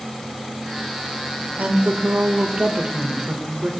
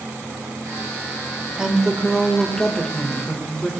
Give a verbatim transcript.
And the girl looked up at him from the quick